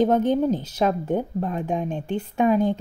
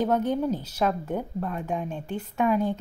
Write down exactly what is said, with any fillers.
ඒ වගේම නිශ්ශබ්ද බාධා නැති ස්ථානයක